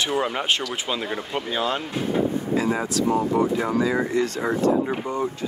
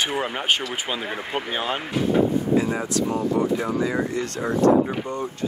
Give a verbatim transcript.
tour. I'm not sure which one they're going to put me on. And that small boat down there is our tender boat. Just